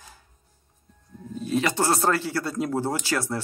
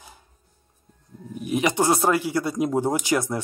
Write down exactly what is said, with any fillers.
Я тоже страйки кидать не буду, вот честно.